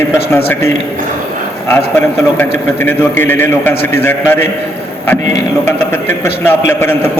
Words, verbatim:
प्रश्नांसाठी आजपर्यंत लोकांचे प्रतिनिधित्व केलेले, लोकांसाठी झटणारे आणि लोकांचा प्रत्येक प्रश्न आपल्यापर्यंत